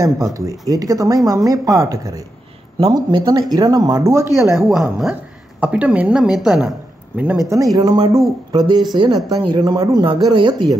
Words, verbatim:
තැම්පතුවේ. ඒ ටික තමයි මම මේ පාට කරේ. නමුත් මෙතන ඉරණ මඩුව කියලා ඇහුවාම අපිට මෙන්න මෙතන මෙන්න මෙතන ඉරණ මඩු ප්‍රදේශය නැත්නම් ඉරණ මඩු නගරය තියෙනවා.